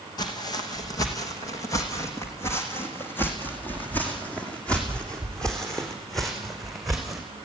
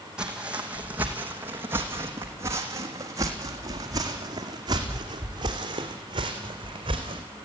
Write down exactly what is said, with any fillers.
(no speech)